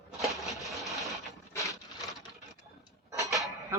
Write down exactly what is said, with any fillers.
(no speech)